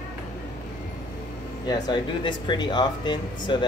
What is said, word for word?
Yeah, so I do this pretty often so that